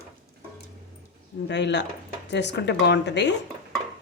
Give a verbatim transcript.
ఇంకా ఇలా చేసుకుంటే బాగుంటుంది.